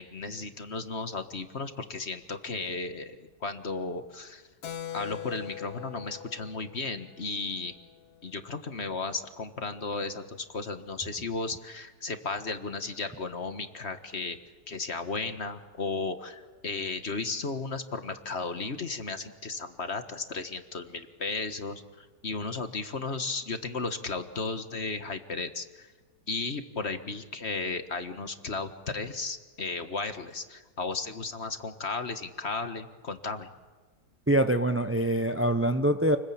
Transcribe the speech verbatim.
necesito unos nuevos audífonos porque siento que cuando hablo por el micrófono no me escuchan muy bien y, y yo creo que me voy a estar comprando esas dos cosas. No sé si vos sepas de alguna silla ergonómica que, que sea buena o eh, yo he visto unas por Mercado Libre y se me hacen que están baratas, trescientos mil pesos y unos audífonos, yo tengo los Cloud dos de HyperX y por ahí vi que hay unos Cloud tres eh, wireless. ¿A vos te gusta más con cable, sin cable? Contame. Fíjate, bueno, eh, hablándote